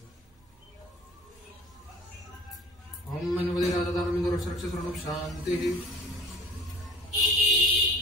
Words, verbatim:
ओम मनोवदे राधा धर्मेंद्र रक्ष रक्ष शरणम शांति।